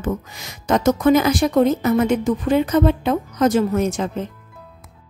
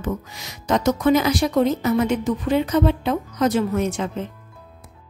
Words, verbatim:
ততক্ষণে আশা করি আমাদের দুপুরের খাবারটাও হজম হয়ে যাবে।